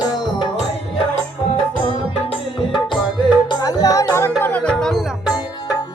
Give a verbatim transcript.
అయ్యప్ప స్వామికి పదే పదే